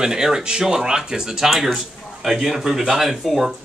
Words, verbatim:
And Eric Schoenreich as the Tigers again improved to nine and four.